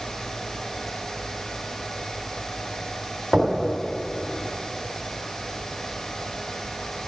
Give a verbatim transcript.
(no speech)